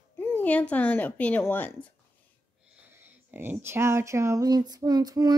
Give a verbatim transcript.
Yes, I end up being it once. And then chow chow, beans, spoons, one.